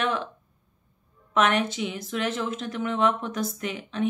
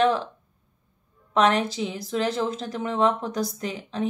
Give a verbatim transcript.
पाण्याची सूर्याच्या उष्णतेमुळे वाफ होत असते आणि